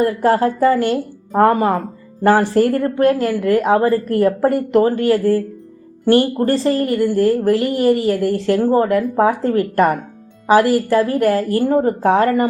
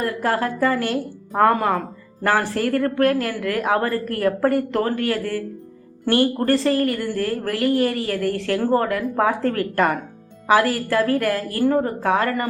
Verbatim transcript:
அதற்காகத்தானே? ஆமாம், நான் செய்திருப்பேன் என்று அவருக்கு எப்படி தோன்றியது? நீ குடிசையில் இருந்து வெளியேறியதை செங்கோடன் பார்த்துவிட்டான். அதை தவிர இன்னொரு காரணம்